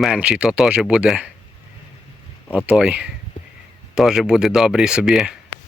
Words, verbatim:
менший, то теж буде отой, теж буде добрий собі